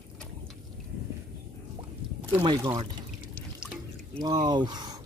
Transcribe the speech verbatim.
Oh my god. Wow.